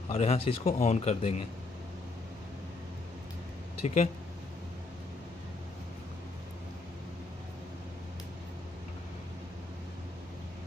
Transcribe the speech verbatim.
और यहाँ से इसको ऑन कर देंगे। ठीक है,